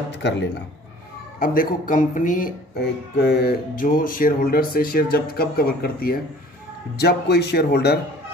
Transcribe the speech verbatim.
कर लेना। अब देखो कंपनी जो शेयर होल्डर से शेयर जब्त कब कवर करती है, जब कोई शेयर होल्डर